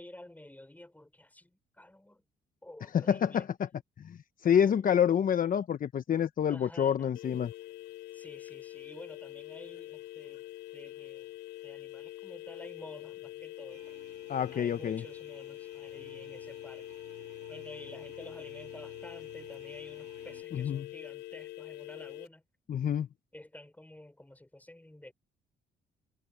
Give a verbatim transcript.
ir al mediodía porque hace un calor horrible. Sí, es un calor húmedo, ¿no? Porque pues tienes todo el Ajá. bochorno encima. Sí, sí, sí. Y bueno, también hay este, de, de, de animales como tal, hay monas más que todo. Ah, ok, Hay ok. muchos monos ahí en ese parque. Bueno, y la gente los alimenta bastante. También hay unos peces que son Ujú, gigantescos en una laguna. ujú. Están como, como si fuesen de